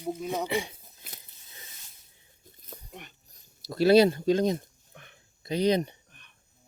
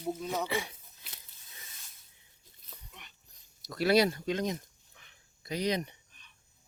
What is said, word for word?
Bug nila ako. Okay lang yan, okay lang yan. Kaya yan.